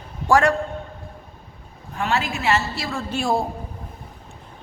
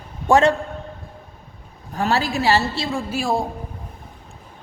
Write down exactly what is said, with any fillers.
पर हमारी ज्ञान की वृद्धि हो,